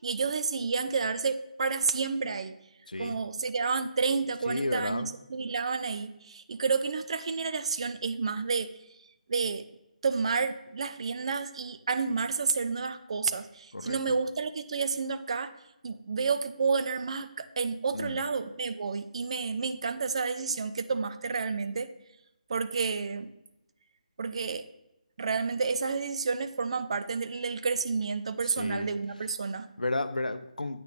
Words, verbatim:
y ellos decidían quedarse para siempre ahí, Sí, como se quedaban treinta sí, cuarenta ¿verdad? años, se jubilaban ahí. Y creo que nuestra generación es más de, de tomar las riendas y animarse a hacer nuevas cosas. Si no me Correcto. gusta lo que estoy haciendo acá y veo que puedo ganar más acá- en otro Ujú. lado, me voy. Y me, me encanta esa decisión que tomaste realmente, porque, porque realmente esas decisiones forman parte del, del crecimiento personal Sí. de una persona. ¿Verdad? ¿Verdad? Con-